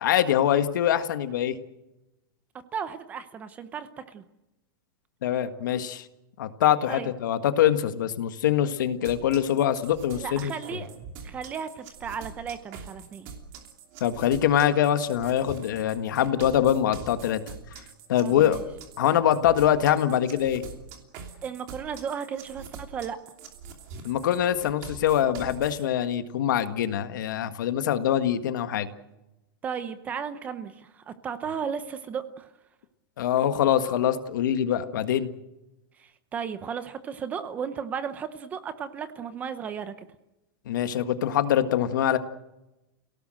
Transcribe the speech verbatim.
عادي، هو هيستوي احسن يبقى ايه. قطعه حتت احسن عشان تعرف تاكله. تمام ماشي. قطعته حتت، ايوه. لو قطعته انصص بس نصين نصين كده، كل صباع صدق لا، نصين نصين. خليه خليها تفت على ثلاثة مش على اتنين. طب خليكي معايا كده بس عشان هياخد يعني حبة وقت قبل ما اقطعه تلاتة. طيب و... ماشي. هو انا بقطعه دلوقتي، هعمل بعد كده ايه؟ المكرونة ذوقها كده، شوفها استوت ولا لا. المكرونة لسه نص سوا، ما بحبهاش يعني تكون معجنة يعني، فاضل مثلا قدامها دقيقتين او حاجة. طيب تعالى نكمل. قطعتها ولا لسه صدق؟ اهو خلاص خلصت، قولي لي بقى بعدين. طيب خلاص، حط صدق، وانت بعد ما تحط صدق قطع لك طماطمايه صغيرة كده. ماشي، انا كنت محضر الطماطم على